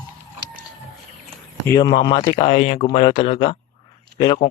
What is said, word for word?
Yung mga matik ayaw niya gumalaw talaga. Pero kung